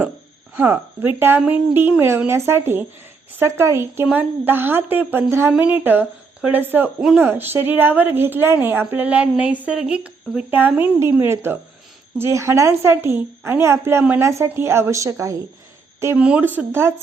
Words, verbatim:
हां vitamin D मिळवण्यासाठी सकाळी किमान दहा ते पंधरा मिनिटं थोडंसं ऊन शरीरावर घेतल्याने आपल्याला नैसर्गिक विटॅमिन डी मिळतं, जे हाडांसाठी आणि आपल्या मनासाठी आवश्यक आहे. ते मूडसुद्धा